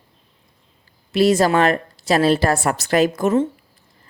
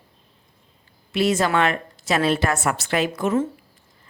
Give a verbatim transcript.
please আমার চ্যানেলটা subscribe করুন